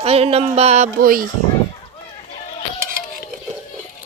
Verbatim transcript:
Ano nang baboy?